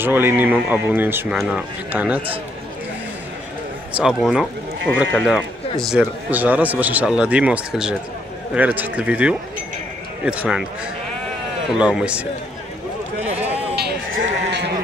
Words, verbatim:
رجعوا اللي ما مابونينش معنا في القناه تابونا وبرك على زر الجرس باش ان شاء الله ديما وصلك الجديد. غير تحت الفيديو يدخل عندك. اللهم يسر.